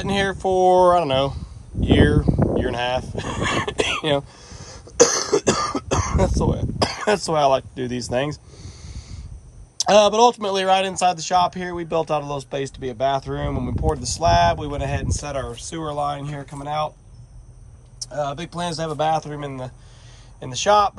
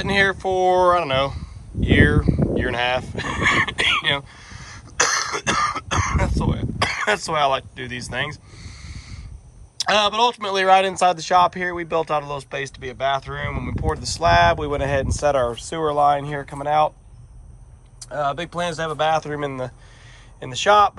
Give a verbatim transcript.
Sitting here for, I don't know, year, year and a half, you know, that's the way, that's the way I like to do these things. Uh, but ultimately, right inside the shop here, we built out a little space to be a bathroom. When we poured the slab, we went ahead and set our sewer line here coming out. Uh, big plan is to have a bathroom in the, in the shop.